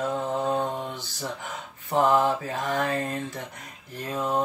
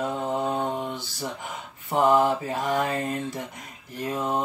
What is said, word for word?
Those far behind you.